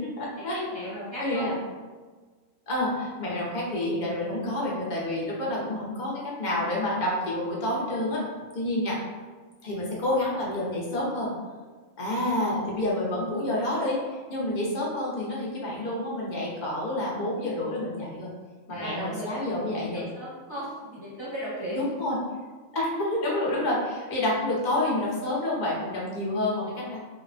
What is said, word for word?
Cái khác mẹo nào khác hông? Yeah. Ơ, mẹo nào khác thì hiện tại mình hổng có bạn ơi, tại vì lúc đó là cũng hổng có cái cách nào để mà đập chịu vào buổi tối hết trơn á. Tuy nhiên nha, thì mình sẽ cố gắng là bây giờ mình dậy sớm hơn. À, thì bây giờ mình vẫn ngủ giờ đó đi, nhưng mà mình dậy sớm hơn thì nói thiệt với bạn luôn á, mình dậy cỡ là bốn giờ rưỡi là mình dậy rồi, mà À, mẹ là mình mình sáu giờ mới dậy nữa. dậy sớm, đúng hông? Mình dậy sớm để đọc truyện. Đúng rồi, đúng rồi, đúng rồi. Bây giờ đọc hông được tối thì mình đọc sớm, đúng hông bạn? Mình đọc nhiều hơn bằng cái cách này.